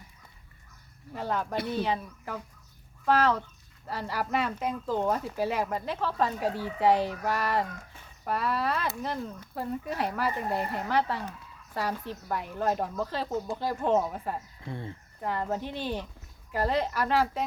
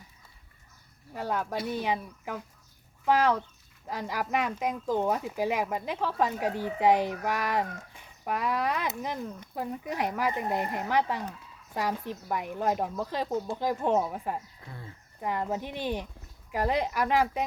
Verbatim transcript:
นั่นล่ะบัดนี้อันก็เฝ้าอันอาบน้ำแต่งตัวว่าสิไปแลกบัดได้ความฝันก็ดีใจบ้านป้าเงินเพิ่นคือให้มาจังใดให้มาตั้งสามสิบใบร้อยดอนบ่เคยพบบ่เคยพอว่าซั่นอืมจ้าวันที่นี่ก็เลยอาบน้ำแต่ง